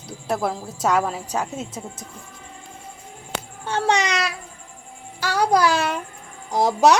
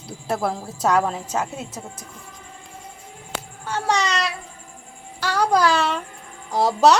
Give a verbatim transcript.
দুধটা গরম করে চা বানাই, চা খেতে ইচ্ছা করছে খুব। আমা আবা অবা